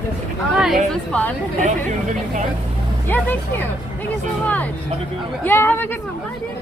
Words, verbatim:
Hi, this was fun. Yeah, thank you. Thank you so much. Yeah, have a good one. Bye, dude.